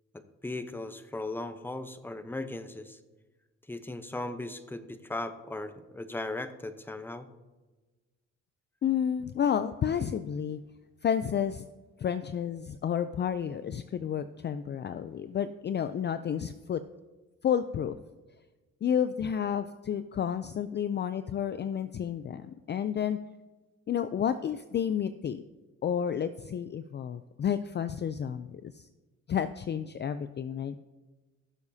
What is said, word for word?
But vehicles for long hauls or emergencies. Do you think zombies could be trapped or redirected somehow? Mm, well, possibly fences, trenches, or barriers could work temporarily, but you know, nothing's foot foolproof. You'd have to constantly monitor and maintain them. And then, you know, what if they mutate or let's say evolve like faster zombies? That changed everything, right?